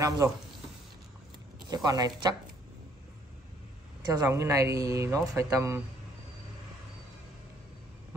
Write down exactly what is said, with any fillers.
năm rồi. Cái con này chắc theo dòng như này thì nó phải tầm